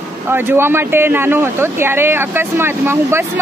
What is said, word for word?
જોવા માટે નાનો હતો ત્યારે અકસ્માતમાં હું બસમાં